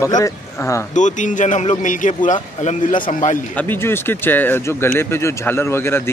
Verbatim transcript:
मतलब हाँ दो तीन जन हम लोग मिलके पूरा अल्हम्दुलिल्लाह संभाल लिए। अभी जो इसके जो गले पे जो झालर वगैरह